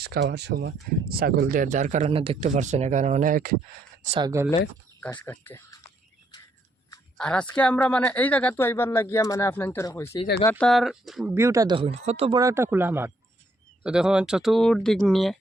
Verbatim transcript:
খাওয়ার সময় ছাগল দেওয়ার, যার কারণে দেখতে পাচ্ছেন এখানে অনেক ছাগলে ঘাস খাচ্ছে। আর আজকে আমরা মানে এই জায়গা তো এইবার লাগিয়া মানে আপনার তোরা কইছি এই জায়গাটার ভিউটা দেখুন, কত বড় একটা খোলা মাঠ। তো দেখুন চতুর্দিক নিয়ে